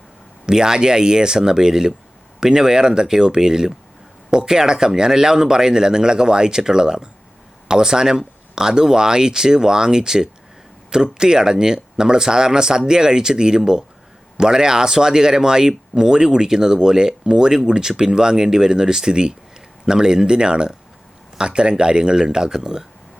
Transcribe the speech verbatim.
വ്യാജ I A S എന്ന പേരിലും പിന്നെ വേറെന്തൊക്കെയോ പേരിലും ഒക്കെ അടക്കം, ഞാനെല്ലാം ഒന്നും പറയുന്നില്ല, നിങ്ങളൊക്കെ വായിച്ചിട്ടുള്ളതാണ്. അവസാനം അത് വായിച്ച് വാങ്ങിച്ച് തൃപ്തി അടഞ്ഞ് നമ്മൾ സാധാരണ സദ്യ കഴിച്ച് തീരുമ്പോൾ വളരെ ആസ്വാദ്യകരമായി മോര് കുടിക്കുന്നത് പോലെ മോരും കുടിച്ച് പിൻവാങ്ങേണ്ടി വരുന്നൊരു സ്ഥിതി നമ്മൾ എന്തിനാണ് അത്തരം കാര്യങ്ങളിൽ ഉണ്ടാക്കുന്നത്?